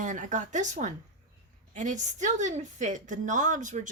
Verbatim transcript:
And I got this one, and it still didn't fit. The knobs were